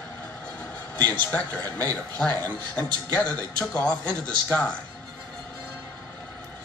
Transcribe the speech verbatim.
The inspector had made a plan, and together they took off into the sky.